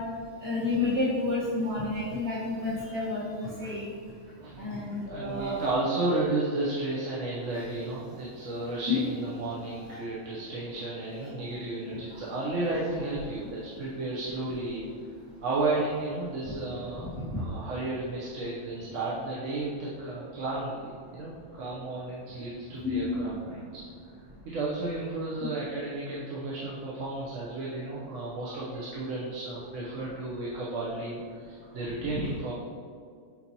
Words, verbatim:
uh, limited towards the morning. I think I will consider what you are saying. And And uh, it also reduce the stress and anxiety, you know. It's uh, rushing in the morning creates tension and, you know, negative energy. It's early rising help you. It's prepare slowly, avoiding, you know, this uh, uh, hurried mistake. Then start the day with the ca- calmly. You know, calm mornings leads to the uh, calm nights. It also improves the academic and professional performance as well. You know, uh, most of the students uh, prefer to wake up early. They retain informed